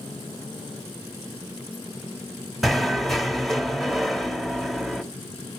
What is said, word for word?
(no speech)